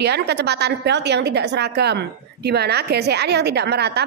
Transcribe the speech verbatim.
Kemudian kecepatan belt yang tidak seragam, di mana gesekan yang tidak merata